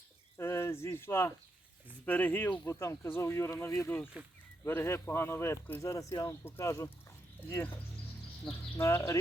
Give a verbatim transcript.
е, зійшла з берегів, бо там казав Юра на відео, що береги погано видко. І зараз я вам покажу її на, на